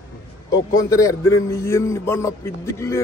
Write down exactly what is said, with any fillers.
au contraire di leen yéen ba noppi dig leen